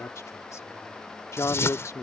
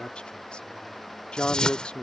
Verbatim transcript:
John Wilkes